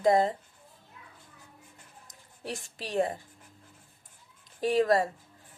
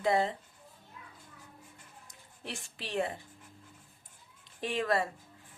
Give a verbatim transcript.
The spear. A one.